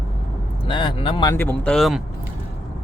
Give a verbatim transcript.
นะน้ำมันที่ผมเติม